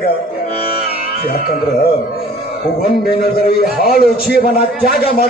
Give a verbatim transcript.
ಯಾಕಂದ್ರ ಒಮ್ಮೆ ನೋಡಿದ್ರೆ ಈ ಹಾಳು ಜೀವನ ತ್ಯಾಗ ಮಾಡಿ